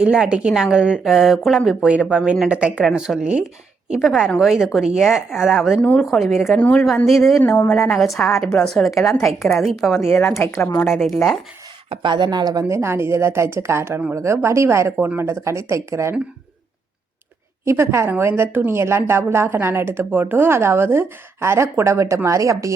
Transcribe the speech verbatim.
இல்லாட்டிக்கு நாங்கள் குழம்பி போயிருப்போம் என்னென்ன தைக்கிறேன்னு சொல்லி. இப்போ பாருங்க இதுக்குரிய அதாவது நூல் கொழுவி இருக்கிற நூல் வந்து இது நார்மலாக நாங்கள் சாரி ப்ளவுஸுகளுக்கெல்லாம் தைக்கிறது. இப்போ வந்து இதெல்லாம் தைக்கிற மாடல் இல்லை. அப்போ அதனால் வந்து நான் இதெல்லாம் தைச்சி காட்டுறேன் உங்களுக்கு. வடிவாக இருக்கும் பண்ணுறதுக்காண்டி தைக்கிறேன். இப்போ பாருங்க இந்த துணியெல்லாம் டபுளாக நான் எடுத்து போட்டு அதாவது அரை குடை விட்ட மாதிரி அப்படியே